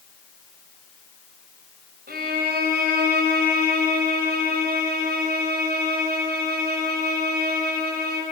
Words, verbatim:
(no speech)